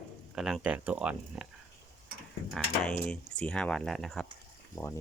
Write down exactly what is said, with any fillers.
กำลังแตกตัวอ่อนนะได้สี่ห้าวันแล้วนะครับบ่อนี้